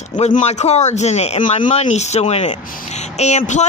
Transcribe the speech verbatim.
with my cards in it and my money still in it. And plus,